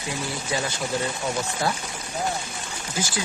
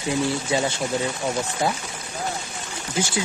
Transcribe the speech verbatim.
ফেনী জেলা সদরের অবস্থা। বৃষ্টির